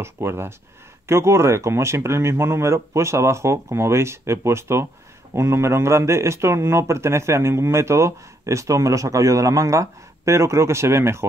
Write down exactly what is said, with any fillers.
dos cuerdas. ¿Qué ocurre? Como es siempre el mismo número, pues abajo, como veis, he puesto un número en grande. Esto no pertenece a ningún método, esto me lo he sacado yo de la manga, pero creo que se ve mejor.